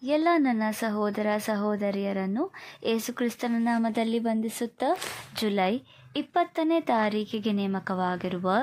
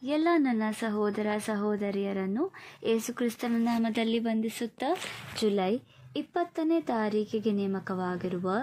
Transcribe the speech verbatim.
ಎಲ್ಲ ನನ್ನ ಸಹೋದರ ಸಹೋದರಿಯರನ್ನು ಯೇಸುಕ್ರಿಸ್ತನ ನಾಮದಲ್ಲಿ ವಂದಿಸುತ್ತಾ, ಜುಲೈ ಇಪ್ಪತ್ತನೇ ತಾರೀಕಿಗೆ ನೇಮಕವಾಗಿರುವ